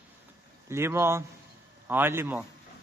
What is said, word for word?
Limon. Ay limon.